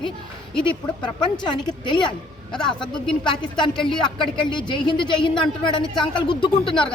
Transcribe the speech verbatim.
ఇది ఇప్పుడు ప్రపంచానికి తెలియాలి కదా. అసదుద్దీన్ పాకిస్తాన్కి వెళ్ళి అక్కడికి వెళ్ళి జై హింద్ జై హింద్ అంటున్నాడని చంకలు గుద్దుకుంటున్నారు.